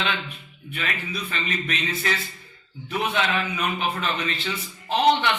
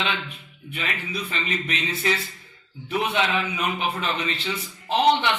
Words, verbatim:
Joint Hindu family businesses, those are non-profit organizations. All the